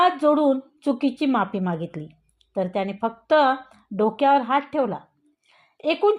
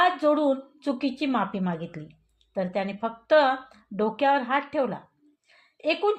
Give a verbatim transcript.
हात जोडून चुकीची माफी मागितली तर त्याने फक्त डोक्यावर हात ठेवला. एकूण